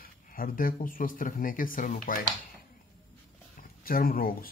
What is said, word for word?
हृदय को स्वस्थ रखने के सरल उपाय। चर्म रोग,